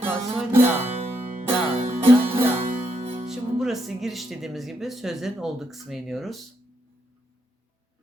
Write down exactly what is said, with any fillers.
fa sol la la la la. Şimdi burası giriş dediğimiz gibi sözlerin olduğu kısmına iniyoruz.